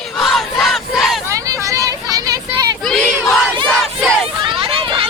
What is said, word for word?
We want success. N S S, N S S. We want success.